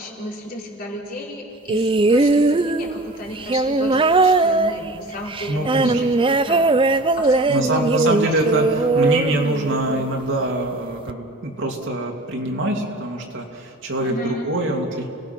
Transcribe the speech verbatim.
Мы следим всегда людей, и как будто они хотят на самом, на самом деле это мнение нужно иногда как бы просто принимать, потому что человек другой, он отличается.